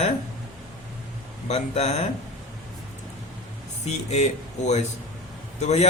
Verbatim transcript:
है बनता है सी ए ओ एच। तो भैया